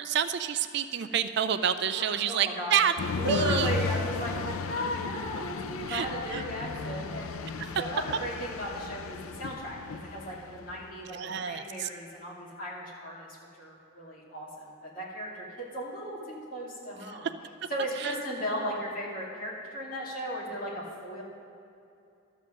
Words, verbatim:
Sounds like she's speaking right now about this show. She's like, Oh my god. "That's me!" Literally, I'm just like, "Oh my god, I love the Derek accent." And the other great thing about the show is the soundtrack, because it has like the nineties, like the Yes. cranberries and all these Irish artists, which are really awesome. But that character hits a little too close to home. So is Kristen Bell like your favorite character in that show, or is there like a foil